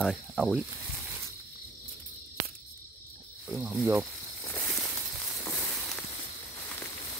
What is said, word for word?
Rồi, ổi ổi mà không vô.